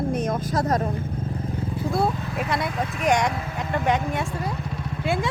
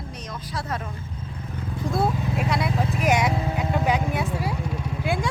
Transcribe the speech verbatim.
নেই, অসাধারণ। শুধু এখানে হচ্ছে কি এক একটা ব্যাগ নিয়ে আসতে হবে। ট্রেন